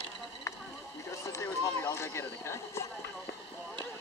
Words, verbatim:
You gotta sit there with mommy, I'll go get it, okay?